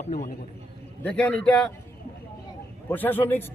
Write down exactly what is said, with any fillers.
আপনি মনে করেন? দেখেন, এটা প্রশাসনিক